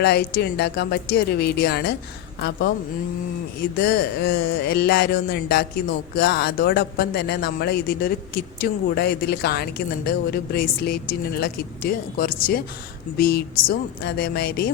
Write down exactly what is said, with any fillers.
ആയിട്ട് ഉണ്ടാക്കാൻ പറ്റിയ ഒരു വീഡിയോ ആണ്. അപ്പം ഇത് എല്ലാവരും ഒന്ന് ഉണ്ടാക്കി നോക്കുക. അതോടൊപ്പം തന്നെ നമ്മൾ ഇതിൻ്റെ ഒരു കിറ്റും കൂടെ ഇതിൽ കാണിക്കുന്നുണ്ട്. ഒരു ബ്രേസ്ലെറ്റിനുള്ള കിറ്റ്, കുറച്ച് ബീഡ്സും അതേമാതിരി